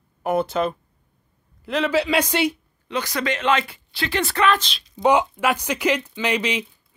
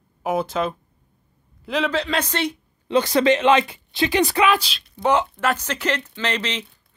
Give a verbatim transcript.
auto. Little bit messy. Looks a bit like chicken scratch, but that's the kid, maybe.